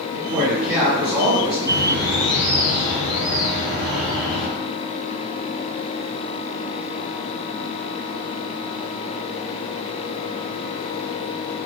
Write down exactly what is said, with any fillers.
Point of cap is all of us.